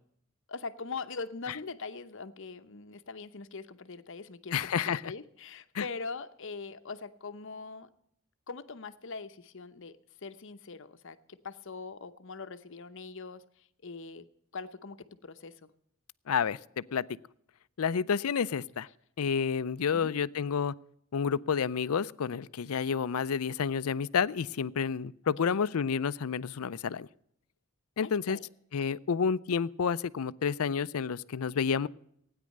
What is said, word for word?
O sea, como digo, no sin detalles, aunque, mm, está bien si nos quieres compartir detalles, si me quieres compartir detalles, pero, eh, o sea, ¿cómo cómo tomaste la decisión de ser sincero? O sea, ¿qué pasó o cómo lo recibieron ellos? Eh, ¿cuál fue como que tu proceso? A ver, te platico. La situación es esta, em, yo Ujú. yo tengo un grupo de amigos con el que ya llevo más de diez años de amistad y siempre Okey. procuramos reunirnos al menos una vez al año. Ay, qué padre. Entonces, eh, hubo un tiempo hace como tres años en los que nos veíamos